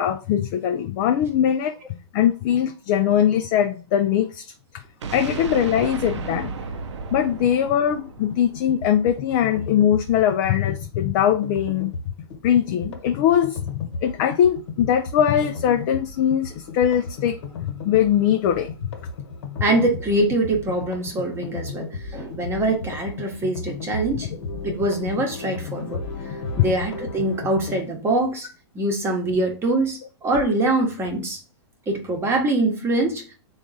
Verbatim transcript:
laughs hysterically one minute and feels genuinely sad the next. I didn't realize it then, but they were teaching empathy and emotional awareness without being preachy. It was it. I think that's why certain scenes still stick with me today. And the creativity problem solving as well. Whenever a character faced a challenge, it was never straightforward. They had to think outside the box, use some weird tools, or rely on friends. It probably influenced